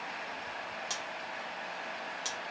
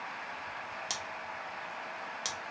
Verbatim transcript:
(no speech)